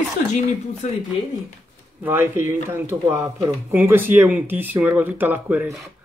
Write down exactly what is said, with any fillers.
Questo Jimmy puzza dei piedi? Vai che io intanto qua apro. Comunque sì, è untissimo, guarda tutta l'acqueretta.